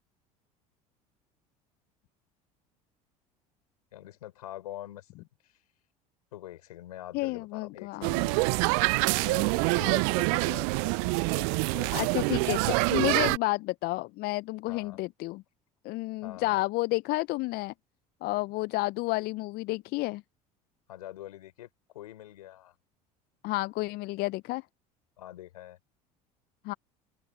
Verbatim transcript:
यार इसमें था कौन? मैं रुको एक सेकंड, मैं याद करके बता रहा हूँ। अच्छा ठीक है, मुझे एक बात बताओ, मैं तुमको हिंट देती हूँ। जा वो देखा है तुमने, वो जादू वाली मूवी देखी है? हाँ जादू वाली देखी है, कोई मिल गया। हाँ कोई मिल गया देखा है? हाँ देखा है। हाँ